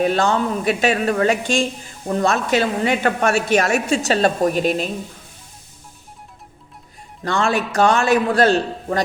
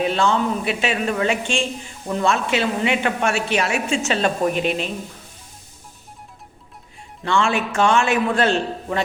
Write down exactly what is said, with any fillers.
எல்லாம் உன்கிட்ட இருந்து விலக்கி உன் வாழ்க்கையில் முன்னேற்ற பாதைக்கு அழைத்து செல்ல போகிறேனே. நாளை காலை முதல் உனக்கு